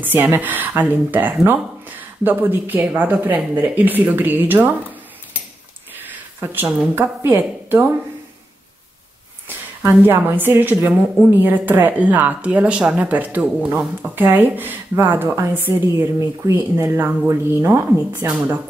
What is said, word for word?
insieme all'interno. Dopodiché vado a prendere il filo grigio, facciamo un cappietto, andiamo a inserirci, dobbiamo unire tre lati e lasciarne aperto uno, ok? Vado a inserirmi qui nell'angolino, iniziamo da